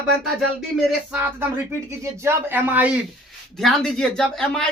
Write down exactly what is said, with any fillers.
बनता, जल्दी मेरे साथ एकदम रिपीट कीजिए। जब एमाइड, ध्यान दीजिए, जब एमाइड